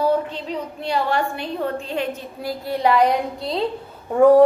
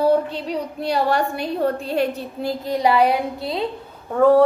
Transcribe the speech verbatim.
मोर की भी उतनी आवाज नहीं होती है जितनी की लायन की रोर